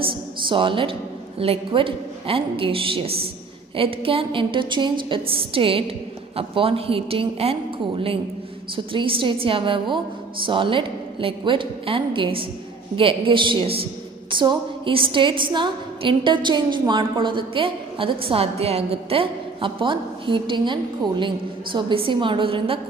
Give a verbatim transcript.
solid, liquid, and gaseous. It can interchange its state upon heating and cooling. So three states yavavu solid, liquid, and gas ga- gaseous. So ಈ ಸ್ಟೇಟ್ಸ್ನ interchange ಮಾಡ್ಕೊಳ್ಳೋದಕ್ಕೆ ಅದಕ್ಕೆ ಸಾಧ್ಯ ಆಗುತ್ತೆ upon heating and cooling. So ಬಿಸಿ ಮಾಡೋದ್ರಿಂದ